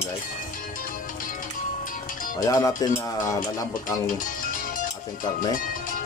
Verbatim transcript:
guys. Hayaan natin na uh, lalambot ang ating karne.